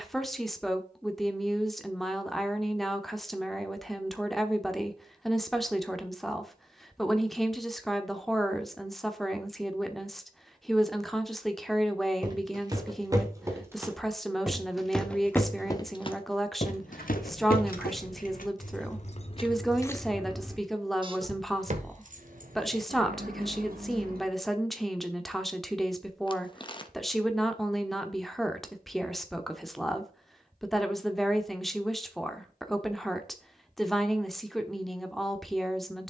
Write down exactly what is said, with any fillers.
First he spoke with the amused and mild irony now customary with him toward everybody, and especially toward himself, but when he came to describe the horrors and sufferings he had witnessed, he was unconsciously carried away and began speaking with the suppressed emotion of a man re-experiencing in recollection strong impressions he has lived through. She was going to say that to speak of love was impossible, but she stopped because she had seen, by the sudden change in Natásha two days before, that she would not only not be hurt if Pierre spoke of his love, but that it was the very thing she wished for, her open heart, divining the secret meaning of all Pierre's mental